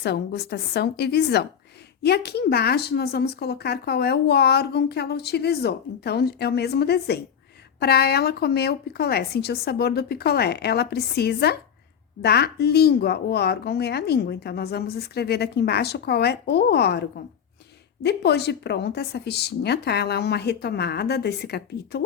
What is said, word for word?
gustação e visão. E aqui embaixo, nós vamos colocar qual é o órgão que ela utilizou. Então, é o mesmo desenho. Para ela comer o picolé, sentir o sabor do picolé, ela precisa da língua. O órgão é a língua. Então, nós vamos escrever aqui embaixo qual é o órgão. Depois de pronta essa fichinha, tá? Ela é uma retomada desse capítulo.